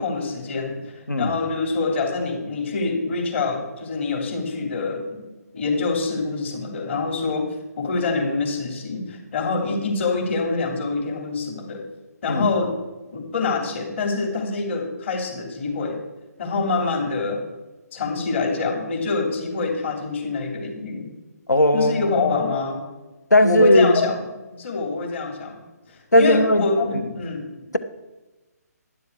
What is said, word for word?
空的时间，然嗯。后就是说，假设你你去 reach out，就是你有兴趣的研究室或是什么的，然后说我可不可以在你们那边实习，然后一一周一天或者两周一天或者什么的，然嗯。后不拿钱，但是它是一个开始的机会，然后慢慢的长期来讲，你就有机会踏进去那一个领域，这是一个方法哦，吗？但我会这样是想，是我我会这样想，因但是因为为我嗯。